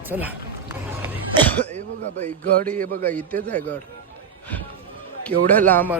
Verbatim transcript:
चला हे बघा बाई गड, हे बघा इथेच आहे गड. केवढ्या लांब